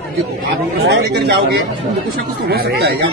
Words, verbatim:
आप लेकर जाओगे तो कुछ ना कुछ तो हो सकता है।